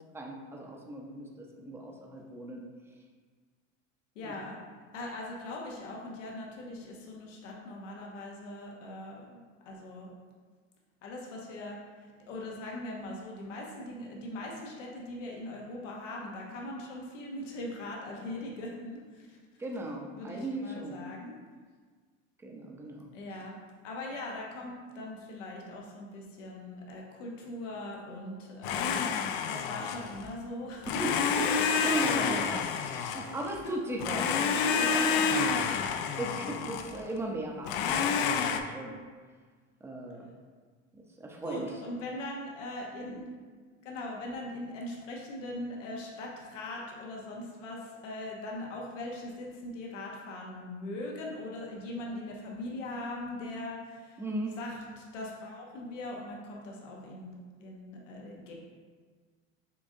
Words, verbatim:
rein, also außer man müsste das irgendwo außerhalb wohnen. Ja, also glaube ich auch. Und ja, natürlich ist so eine Stadt normalerweise, äh, also alles, was wir, oder sagen wir mal so, die meisten Dinge, die meisten Städte, die wir in Europa haben, da kann man schon viel mit dem Rad erledigen. Genau, würde ich mal sagen. Genau, genau. Ja, aber ja, da kommt dann vielleicht auch so ein bisschen äh, Kultur und äh, das war schon immer so. Aber es tut sich was. Es gibt immer mehr Rad. Das erfreut. Gut, und wenn dann äh, in Genau, wenn dann in entsprechenden äh, Stadtrat oder sonst was äh, dann auch welche sitzen, die Radfahren mögen oder jemanden in der Familie haben, der mhm. sagt, das brauchen wir und dann kommt das auch in, in äh, Gang.